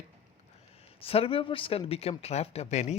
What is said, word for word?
Survivors can become trapped many